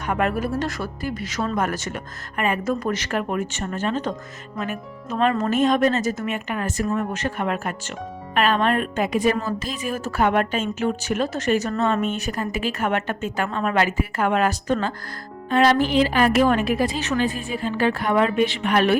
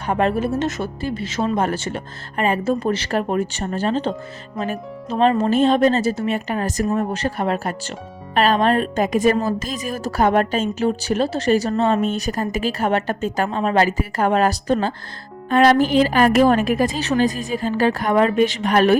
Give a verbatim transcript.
খাবারগুলো কিন্তু সত্যি ভীষণ ভালো ছিল আর একদম পরিষ্কার পরিচ্ছন্ন, জানো তো, মানে তোমার মনেই হবে না যে তুমি একটা নার্সিংহোমে বসে খাবার খাচ্ছ। আর আমার প্যাকেজের মধ্যেই যেহেতু খাবারটা ইনক্লুড ছিল, তো সেই জন্য আমি সেখান থেকেই খাবারটা পেতাম, আমার বাড়ি থেকে খাবার আসতো না। আর আমি এর আগেও অনেকের কাছেই শুনেছি যে এখানকার খাবার বেশ ভালোই,